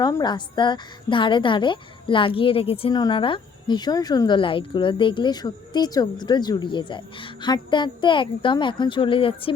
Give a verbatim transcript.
রাস্তা ধারে ধারে লাগিয়ে রেখেছেন ওনারা। ভীষণ সুন্দর লাইটগুলো দেখলে সত্যিই চোখ দুটো জুড়িয়ে যায়। হাঁটতে হাঁটতে একদম এখন চলে যাচ্ছি